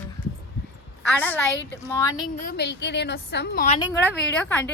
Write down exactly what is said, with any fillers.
ఆడ light morning Milky నేను వస్తాం మార్నింగ్ కూడా వీడియో కంటిన్యూ